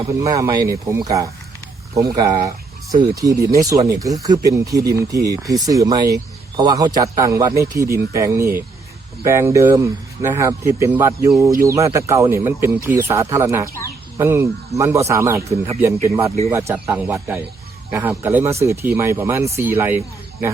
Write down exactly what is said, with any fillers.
เพิ่นมาใหม่เนี่ยผมกะผมกะซื้อที่ดินในส่วนนี้ก็คือเป็นที่ดินที่ที่ซื้อใหม่เพราะว่าเขาจัดตั้งวัดในที่ดินแปลงนี้แปลงเดิมนะครับที่เป็นวัดอยู่อยู่มาตะเกาเนี่ยมันเป็นที่สาธารณะมันมันบ่สามารถขึ้นทะเบียนเป็นวัดหรือว่าจัดตั้งวัดได้นะครับก็เลยมาซื้อที่ใหม่ประมาณสี่ไร่